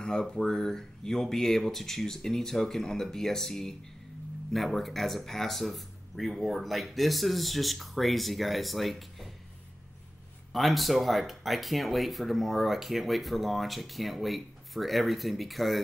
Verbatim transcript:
Hub, where you'll be able to choose any token on the B S C network as a passive reward. Like, this is just crazy, guys. Like, I'm so hyped. I can't wait for tomorrow. I can't wait for launch. I can't wait for everything, because